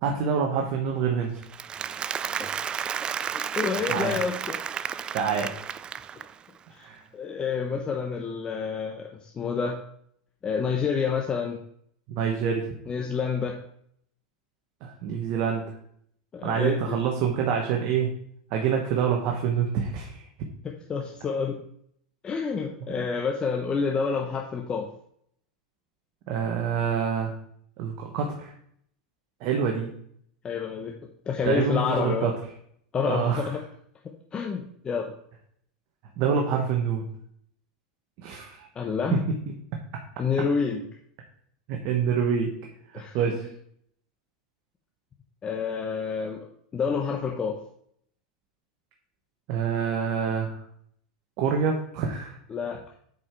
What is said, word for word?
هات لي دولة بحرف النون غير نمسا. تعال. مثلا ال اسمه ده نيجيريا مثلا. نيجيريا. نيوزيلندا. نيوزيلندا. انا عايزك تخلصهم كده عشان ايه هجيلك في دولة بحرف النون تاني. خلصان. مثلا قول لي دولة بحرف القاف. آه... الق- قطر. حلوة دي. حلوة دي تخليني في تقريبا العربي مفيش غير بقى. قطر. اه. اه. يلا. دولة بحرف النون. الله. النرويج. النرويج. خش. آه، دولة بحرف القاف. آه... كوريا. لا.